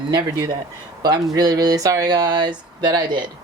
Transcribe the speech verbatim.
Never do that. But I'm really, really sorry guys that I did.